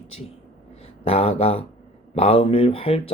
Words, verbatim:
나아가 마음을 활짝